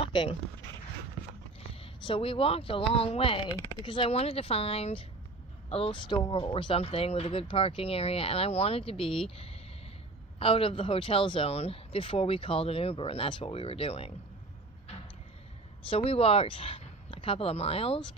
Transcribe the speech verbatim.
walking. So we walked a long way because I wanted to find a little store or something with a good parking area, and I wanted to be out of the hotel zone before we called an Uber, and that's what we were doing. So we walked a couple of miles,